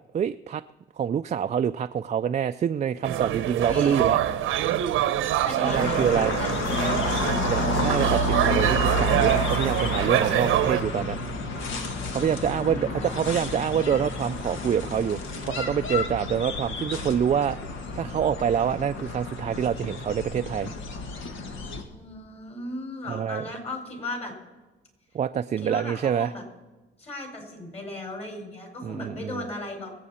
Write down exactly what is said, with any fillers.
เฮ้ยพรรคของลูกสาวเขาหรือพรรคของเขากันแน่ซึ่งในคำตอบจริงๆเราก็รู้อยู่แล้วมันคืออะไรน่าจะตัดสินใจในที่สุดแล้วเขาพยายามจะหาเรื่องของนอกประเทศอยู่ตอนนั้นเขาพยายามจะอ้างว่าเขาพยายามจะอ้างว่าโดนัลด์ทรัมป์ขอคุยกับเขาอยู่เพราะเขาต้องไปเจรจาโดนัลด์ทรัมป์ซึ่งทุกคนรู้ว่าถ้าเขาออกไปแล้วอ่ะนั่นคือครั้งสุดท้ายที่เราจะเห็นเขาในประเทศไทยเราตอนแรกก็คิดว่าแบบว่าตัดสินไปแล้วนี้ใช่ไหมใช่ตัดสินไปแล้วอะไรอย่างเงี้ยก็คงแบบไม่โดนอะไรหรอก